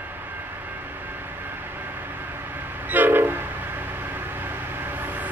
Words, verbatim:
(no speech)